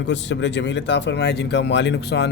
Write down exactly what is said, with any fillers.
को सब्र जमील अता फरमाए, जिनका माली नुकसान